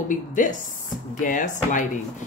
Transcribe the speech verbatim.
will be this gaslighting.